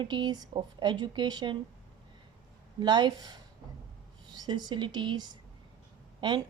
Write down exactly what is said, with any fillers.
opportunities of education, life facilities, and